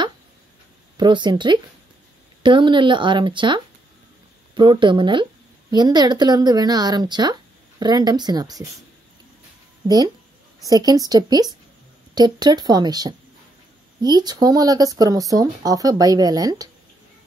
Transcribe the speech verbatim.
ப்ரோசென்ட்ரிக், டெர்மினலில் ஆரம்பித்தா bro terminal, எந்த இடத்துல இருந்து வேணால் ஆரம்பித்தா random synopsis. Then second step is tetrad formation. Each homologous chromosome of a bivalent